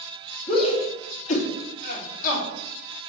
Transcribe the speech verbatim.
Uh, uh.